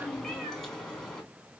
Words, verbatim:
(no speech)